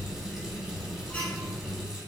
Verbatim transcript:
(no speech)